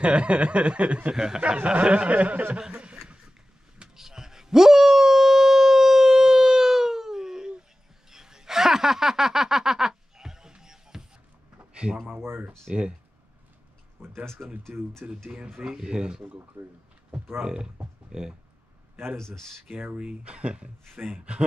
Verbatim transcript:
Woo! Mark my words. Yeah. What that's gonna do to the D M V? Yeah, that's gonna go crazy. Bro. Yeah. Yeah. That is a scary thing.